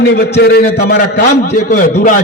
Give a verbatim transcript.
ની વચ્ચે રહીને તમારા કામ જે કોઈ અધૂરા